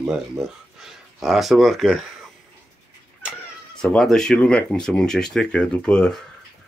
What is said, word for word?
Mă, mă. Lasă-mă că să vadă și lumea cum se muncește, că după